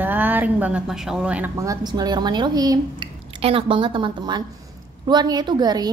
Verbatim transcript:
garing banget, masya Allah, enak banget. Bismillahirrahmanirrahim. Enak banget teman-teman, luarnya itu garing,